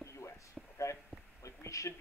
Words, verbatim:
the U S, okay? Like, we should